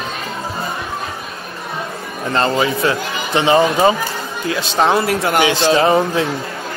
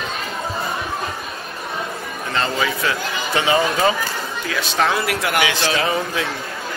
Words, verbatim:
And now we're waiting for Donaldo. The astounding Donaldo. The astounding